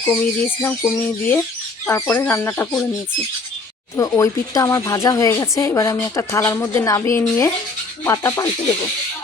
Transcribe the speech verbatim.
কমিয়ে দিয়েছিলাম, কমিয়ে দিয়ে তারপরে রান্নাটা করে নিয়েছি। তো ওই পিঠটা আমার ভাজা হয়ে গেছে। এবার আমি একটা থালার মধ্যে নামিয়ে নিয়ে পাতা পাল্টে দেবো।